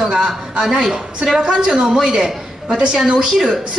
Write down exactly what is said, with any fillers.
がない、それは館長の思いで、私あのお昼